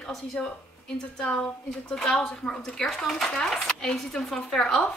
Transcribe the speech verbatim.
Als hij zo in totaal, in zijn totaal zeg maar op de kerstboom staat. En je ziet hem van ver af.